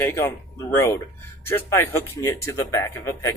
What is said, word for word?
take on the road just by hooking it to the back of a pickup.